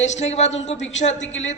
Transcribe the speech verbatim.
बेचने के बाद उनको भिक्षावृत्ति के लिए